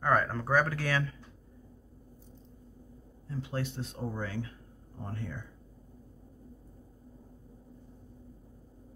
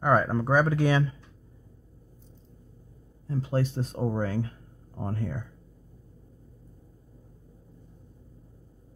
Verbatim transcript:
Alright, I'm going to grab it again and place this O-ring on here.